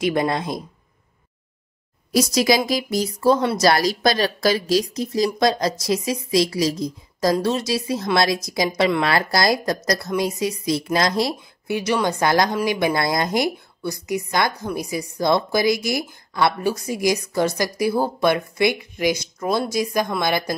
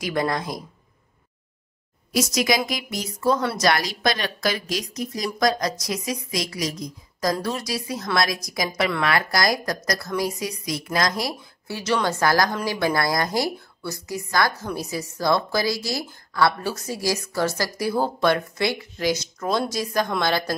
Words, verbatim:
Tasty बना है। इस चिकन के पीस को हम जाली पर रखकर गैस की फ्लेम पर अच्छे से सेक लेंगे। तंदूर जैसे हमारे चिकन पर मार्क आए तब तक हमें इसे सेकना है। फिर जो मसाला हमने बनाया है उसके साथ हम इसे सर्व करेंगे। आप लोग से गेस कर सकते हो, परफेक्ट रेस्टोरेंट जैसा हमारा